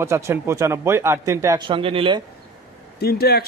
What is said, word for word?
চাচ্ছেন পঁচানব্বই, আর তিনটা একসঙ্গে নিলে তিনটা